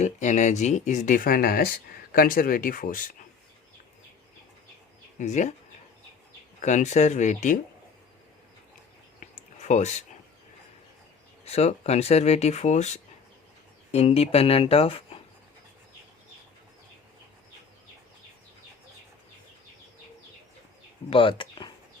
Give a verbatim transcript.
energy is defined as conservative force. Is a conservative force. So conservative force independent of path.